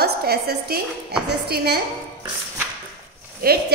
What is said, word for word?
first S S T S S T में eight